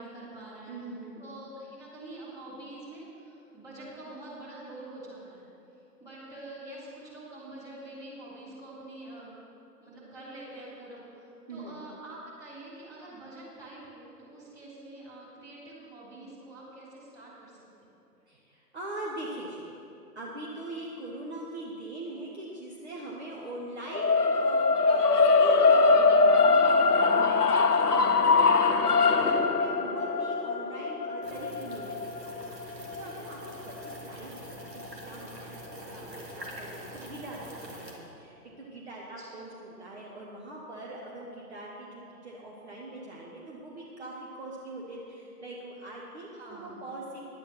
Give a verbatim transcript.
कर पा रहे हैं। तो कहीं न कहीं अब हॉबीज़ में बजट का बहुत बड़ा रोल हो जाता है। बट येस कुछ लोग कम बजट में भी हॉबीज़ को अपनी अ, मतलब कर लेते हैं पूरा। तो अ, हुँ। आप बताइए कि अगर बजट टाइट हो तो उस केस में अ, क्रिएटिव हॉबीज़ को आप कैसे स्टार्ट कर सकते हो? अ, देखिए जी, अभी तो ये कोरोना की देन है कि जिसने हमें ऑनलाइन अ अ, स्कूल करने का बहुत ही ऑनलाइन शिक्षा देने का हमें बहुत ही ऑनलाइन अ, तरीके मिल गए हैं। तो अगर आपका बजट टाइट है, या आपको सीखना है, आपको गिटार सीखना है, एक तो गिटार का जी। कॉस्ट होता है और वहाँ पर अगर गिटार के जो टीचर ऑफलाइन में जाएँगे तो वो भी काफ़ी कॉस्टली होते हैं। लाइक आई थिंक तो हाँ। पाव